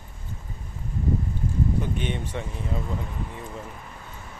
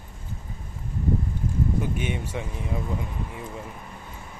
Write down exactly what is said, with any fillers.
so games అని అవని ఇవని